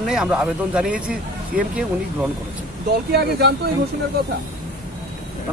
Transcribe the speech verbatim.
আমরা আবেদন জানিয়েছি সিএমকে, উনি গ্রহণ করেছেন। দল কি আগে জানতো এই ঘোষণার কথা?